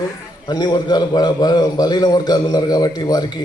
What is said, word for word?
అన్ని వర్గాలు బలహీన వర్గాలు ఉన్నారు కాబట్టి వారికి